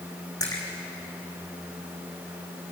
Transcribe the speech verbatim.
(no speech)